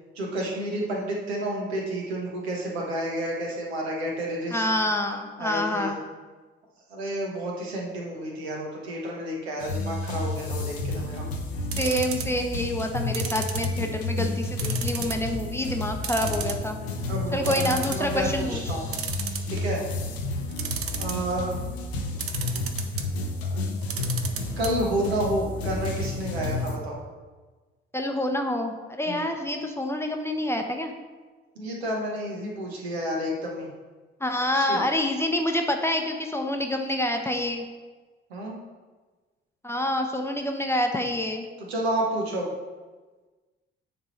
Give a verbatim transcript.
जो कश्मीरी पंडित थे ना उन पे थी कि उनको कैसे भगाया गया, कैसे मारा गया, टेररिस्ट हाँ आए हाँ थे। हाँ। अरे बहुत ही सेंटी मूवी थी यार, वो तो थिएटर में देख के आया, दिमाग खराब हो गया था वो देख के तो मेरा। सेम सेम यही हुआ था मेरे साथ में, थिएटर में गलती से देख ली वो मैंने मूवी, दिमाग खराब हो गया था। चल कोई ना, दूसरा क्वेश्चन पूछता हूँ, ठीक है। आ, कल हो ना हो गाना किसने गाया था बताओ? कल हो ना हो, अरे यार ये तो सोनू निगम ने नहीं गाया था क्या? ये तो मैंने इजी पूछ लिया यार एकदम ही। हाँ अरे इजी नहीं, मुझे पता है क्योंकि सोनू निगम ने गाया था ये। हाँ हाँ सोनू निगम ने गाया था ये। तो चलो आप पूछो।